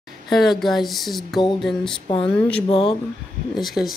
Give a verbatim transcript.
Hello guys, this is Golden SpongeBob. This guy's